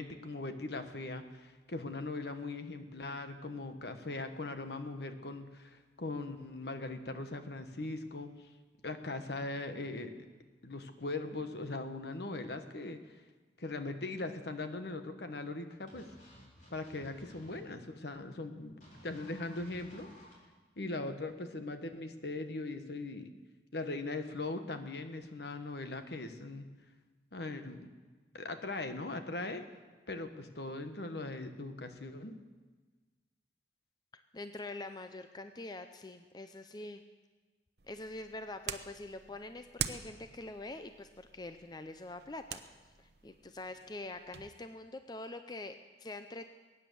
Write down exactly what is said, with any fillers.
como Betty la Fea, que fue una novela muy ejemplar, como Fea con aroma a mujer con, con Margarita Rosa de Francisco, La Casa de eh, los Cuervos, o sea, unas novelas que, que realmente, y las que están dando en el otro canal ahorita, pues, para que vean que son buenas, o sea, son, te están dejando ejemplo, y la otra, pues, es más de misterio, y esto, y La Reina del Flow también es una novela que es, eh, atrae, ¿no? Atrae, pero pues todo dentro de lo de educación. Dentro de la mayor cantidad, sí, eso sí, eso sí es verdad, pero pues si lo ponen es porque hay gente que lo ve y pues porque al final eso da plata. Y tú sabes que acá en este mundo todo lo que sea entre